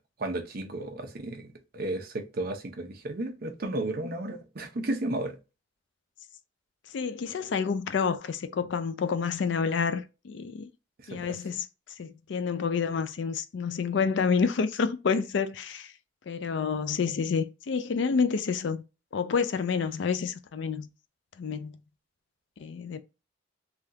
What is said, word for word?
cuando chico, así, eh, sexto básico, y dije, "Ay, pero esto no dura una hora, ¿por qué se llama hora? Sí, quizás algún profe se copa un poco más en hablar y, Eso y a pasa. veces se extiende un poquito más, sí, uns- unos cincuenta minutos puede ser, pero sí, sí, sí, sí, generalmente es eso, o puede ser menos, a veces hasta menos también. eh,